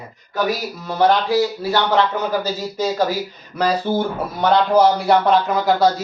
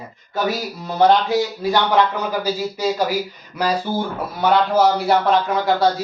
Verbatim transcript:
कभी मराठे निजाम पर आक्रमण करते जीतते, कभी मैसूर मराठा निजाम पर आक्रमण करता